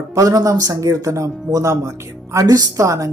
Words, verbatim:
പതിനൊന്നാം സങ്കീർത്തനം മൂന്നാം വാക്യം, അടിസ്ഥാനങ്ങൾ